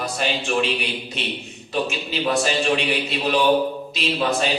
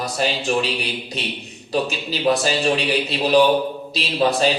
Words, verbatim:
भाषाएं जोड़ी गई थी। तो कितनी भाषाएं जोड़ी गई थी बोलो? तीन भाषाएं